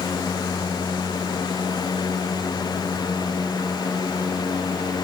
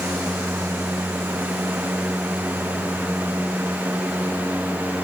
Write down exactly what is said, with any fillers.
(no speech)